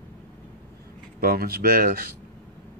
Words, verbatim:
Bowman's Best.